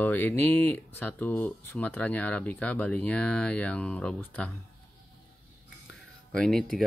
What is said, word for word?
Oh, ini satu Sumateranya Arabica, Balinya yang Robusta. Oh, ini tiga